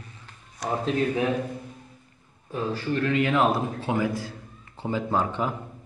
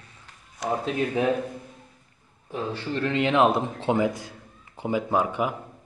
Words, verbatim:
Artı bir de şu ürünü yeni aldım. Comet. Comet marka.